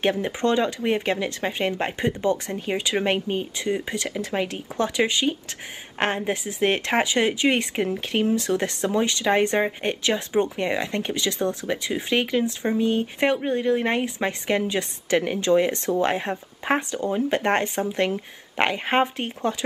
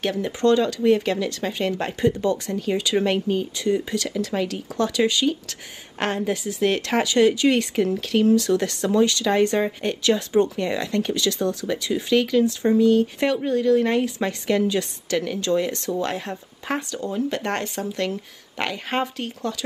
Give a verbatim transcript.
given the product away, I've given it to my friend, but I put the box in here to remind me to put it into my declutter sheet. And this is the Tatcha Dewy Skin Cream, so this is a moisturiser. It just broke me out. I think it was just a little bit too fragranced for me. Felt really, really nice. My skin just didn't enjoy it, so I have passed it on, but that is something that I have decluttered